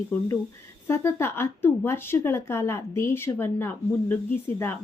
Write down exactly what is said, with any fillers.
ಗೊಂಡು ಸತತ ಹತ್ತು ವರ್ಷಗಳ ಕಾಲ ದೇಶವನ್ನ ಮುನ್ನುಗ್ಗಿಸಿದ